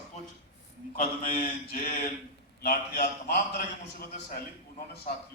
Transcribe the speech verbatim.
कुछ मुकदमे, जेल, लाठियां, तमाम तरह की मुसीबतें सहली, उन्होंने साथ